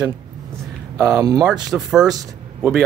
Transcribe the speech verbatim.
Uh, March the first will be